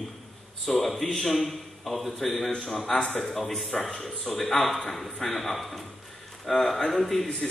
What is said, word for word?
So a vision of the three-dimensional aspect of its structure, so the outcome, the final outcome. Uh, I don't think this is